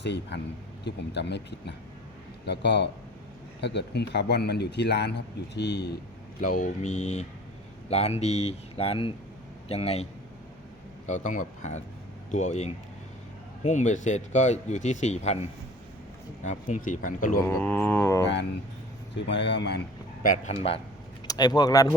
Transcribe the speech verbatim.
สี่พันที่ผมจำไม่ผิดนะแล้วก็ถ้าเกิดหุ้มคาร์บอนมันอยู่ที่ร้านครับอยู่ที่เรามีร้านดีร้านยังไงเราต้องแบบหาตัวเองหุ้มเบ็ดเสร็จก็อยู่ที่สี่พันนะครับหุ้มสี่พันก็รวมกับงานซื้อมาได้ประมาณแปดพันบาทไอ้พวกร้าน